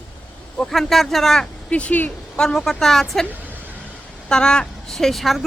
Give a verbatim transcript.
ওখানকার যারা কৃষি কর্মকর্তা আছেন তারা সেই সার